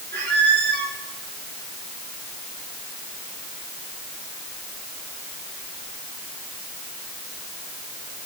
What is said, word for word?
(no speech)